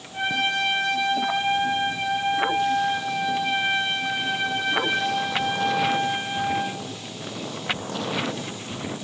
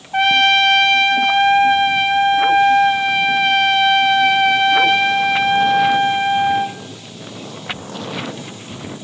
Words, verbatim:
(no speech)